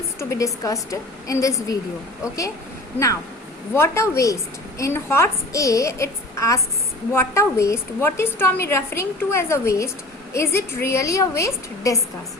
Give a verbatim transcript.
to be discussed in this video. Okay, now water waste. In HOTS A, it asks water waste. What is Tommy referring to as a waste? Is it really a waste? Discuss.